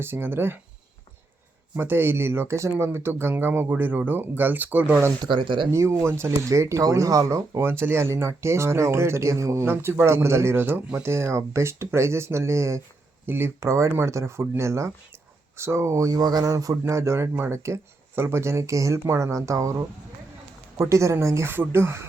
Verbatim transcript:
Missing ಅಂದರೆ. ಮತ್ತು ಇಲ್ಲಿ ಲೊಕೇಶನ್ ಬಂದ್ಬಿಟ್ಟು ಗಂಗಮ್ಮ ಗುಡಿ ರೋಡು, ಗರ್ಲ್ಸ್ ಸ್ಕೂಲ್ ರೋಡ್ ಅಂತ ಕರೀತಾರೆ. ನೀವು ಒಂದ್ಸಲಿ ಭೇಟಿ ಟೌನ್ ಹಾಲು ಒಂದ್ಸಲಿ ಅಲ್ಲಿನ ಟೇಸ್ಟ್ ಒಂದ್ಸಲಿ ನೀವು ನಮ್ಮ ಚಿಕ್ಕಬಳ್ಳಾಪುರದಲ್ಲಿ ಇರೋದು. ಮತ್ತು ಬೆಸ್ಟ್ ಪ್ರೈಸಸ್ನಲ್ಲಿ ಇಲ್ಲಿ ಪ್ರೊವೈಡ್ ಮಾಡ್ತಾರೆ ಫುಡ್ನೆಲ್ಲ. ಸೊ ಇವಾಗ ನಾನು ಫುಡ್ನ ಡೊನೇಟ್ ಮಾಡೋಕ್ಕೆ ಸ್ವಲ್ಪ ಜನಕ್ಕೆ ಹೆಲ್ಪ್ ಮಾಡೋಣ ಅಂತ ಅವರು ಕೊಟ್ಟಿದ್ದಾರೆ ನನಗೆ ಫುಡ್ಡು.